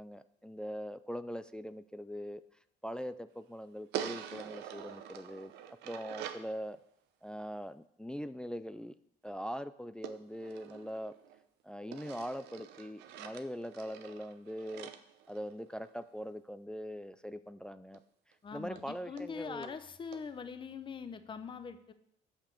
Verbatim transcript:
இந்த குளங்கள சீரமைக்கிறது, பழைய தெப்பக்குளங்கள், கோயில் குளங்கள சீரமைக்கிறது, அப்புறம் சில அ நீர்நிலைகள், அ ஆறு பகுதிய வந்து நல்லா அ இன்னும் ஆழப்படுத்தி, மழை வெள்ள காலங்கள்ல வந்து அத வந்து கரெக்ட்டா போறதுக்கு வந்து சரி பண்றாங்க. இந்த ஆமா. மாரி பல இப்ப வந்து விஷயங்கள் அரசு வழியிலயுமே இந்த கம்மா வெட்டு